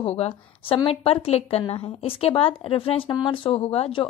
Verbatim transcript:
होगा, सबमिट पर क्लिक करना है। इसके बाद रेफरेंस नंबर शो होगा जो